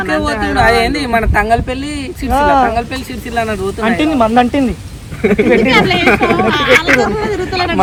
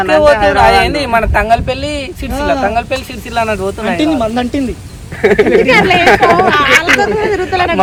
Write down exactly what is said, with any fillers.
మన తంగల్పల్లి సిరిసిల్ల తంగల్పల్లి సిరిసిల్ల అన్నట్టు పోతుంది. అంటింది మంది అంటింది